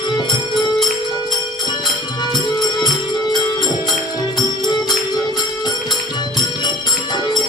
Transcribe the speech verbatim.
(no speech)